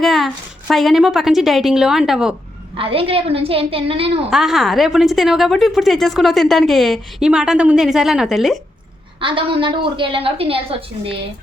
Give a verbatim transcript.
పైగానేమో పక్క నుంచి డైటింగ్లో అంటావు. అదే ఇంక రేపు నుంచి ఏం తిన్నా నేను. ఆహా రేపు నుంచి తినవు కాబట్టి ఇప్పుడు తెచ్చేసుకున్నావు తినడానికి. ఈ మాట అంత ముందు ఎన్నిసార్లు అన్నావు తల్లి? అంత ముందంటే ఊరికి వెళ్ళాం కాబట్టి తినేయాల్సి వచ్చింది.